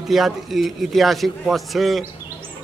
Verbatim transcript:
ऐतिहासिक पद से